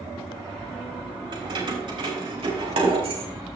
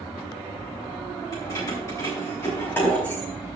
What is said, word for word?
(no speech)